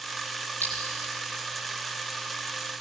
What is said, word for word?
(no speech)